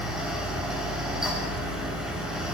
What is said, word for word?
(no speech)